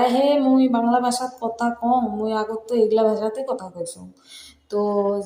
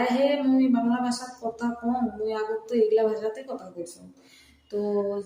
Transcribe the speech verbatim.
হে মুই বাংলা ভাষাত কথা কম মুই আগত তো এগুলা ভাষাতে কথা কইছো তো